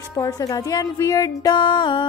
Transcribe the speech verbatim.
spots लगा दिए and we are done.